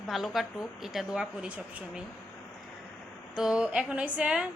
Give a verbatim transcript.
ভালো কাটুক, এটা দোয়া করি সবসময়। তো এখন হয়েছে